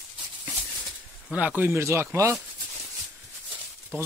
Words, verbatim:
Mana ko'y mirzo akmal